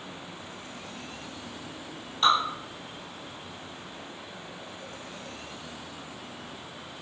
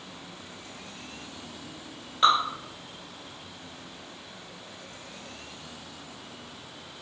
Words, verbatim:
(no speech)